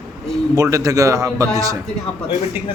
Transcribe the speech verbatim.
এই বোল্টের থেকে হাফ বাদ দিছে।